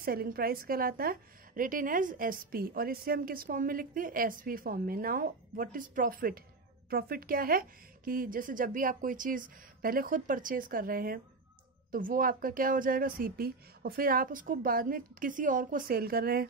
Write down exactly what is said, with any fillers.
Selling price कहलाता है, written as S P, और इसे हम किस फॉर्म में लिखते हैं, एस पी फॉर्म में। Now what is profit, profit क्या है कि जैसे जब भी आप कोई चीज़ पहले खुद परचेज कर रहे हैं तो वो आपका क्या हो जाएगा, सी पी, और फिर आप उसको बाद में किसी और को सेल कर रहे हैं